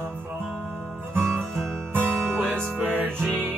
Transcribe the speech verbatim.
from West Virginia.